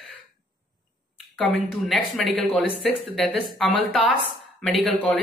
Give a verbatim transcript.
Coming to next medical college, sixth, that is Amaltas Medical College.